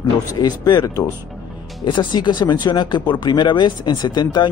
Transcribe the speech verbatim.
los expertos. Es así que se menciona que por primera vez en setenta años